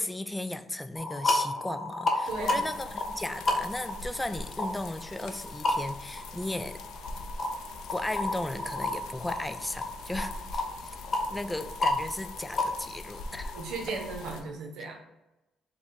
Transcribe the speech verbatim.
十一天养成那个习惯吗？我觉得那个很假的啊。那就算你运动了去二十一天，你也不爱运动的人可能也不会爱上，就那个感觉是假的结论。你去健身房就是这样。